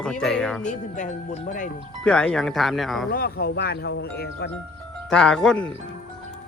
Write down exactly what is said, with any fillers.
เข้าใจเอานี้ขึ้นไปข้างบนบ่ได้นี่เพื่อให้ยังถามเนี่ยเอาล่อเขาบ้านเขาของแอร์ก่อนถ้าคน